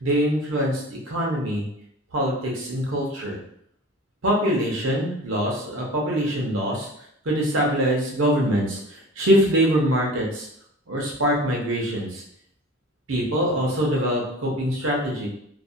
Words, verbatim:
They influence the economy, politics, and culture. Population loss, uh, population loss could destabilize governments, shift labor markets, or spark migrations. People also develop coping strategy.